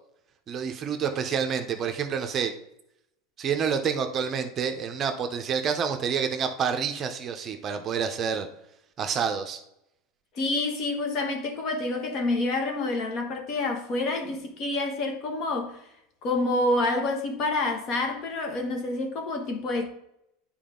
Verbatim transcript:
lo disfruto especialmente. Por ejemplo, no sé, si bien no lo tengo actualmente, en una potencial casa me gustaría que tenga parrilla sí o sí para poder hacer asados. Sí, sí, justamente como te digo que también iba a remodelar la parte de afuera, yo sí quería hacer como, como algo así para asar, pero eh, no sé si es como tipo de